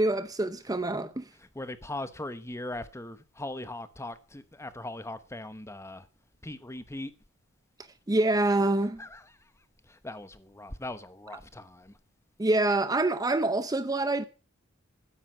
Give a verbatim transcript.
new episodes come out. Where they paused for a year after Hollyhock talked to, after Hollyhock found uh, Pete Repeat. Yeah. That was rough. That was a rough time. Yeah, I'm I'm also glad I